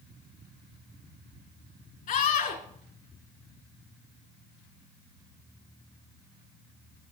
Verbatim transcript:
(no speech)